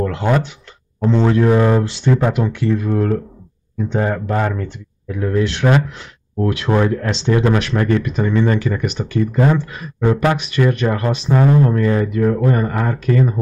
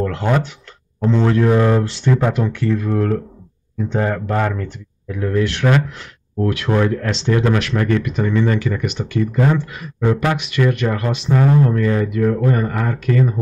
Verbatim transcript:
hat. Amúgy uh, Steel-Path-on kívül szinte bármit visz egy lövésre, úgyhogy ezt érdemes megépíteni mindenkinek, ezt a Kit Gun-t. Pax Charge-el használom, ami egy uh, olyan Arcane,